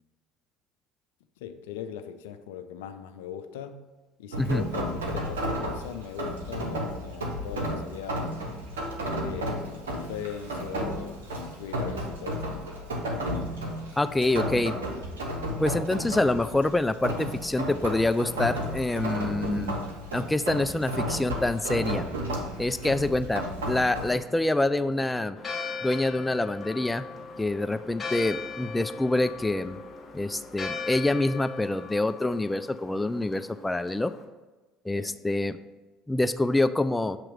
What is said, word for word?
Sí, te diría que la ficción es como lo que más, más me gusta. Y si tengo que Ujú. ficción me gusta, como todo lo que sería eh, Friends o Twitter, todo eso. Ah, ok, ok. Pues entonces a lo mejor en la parte ficción te podría gustar, em, aunque esta no es una ficción tan seria. Es que haz de cuenta, la, la historia va de una dueña de una lavandería que de repente descubre que este, ella misma, pero de otro universo, como de un universo paralelo, este, descubrió como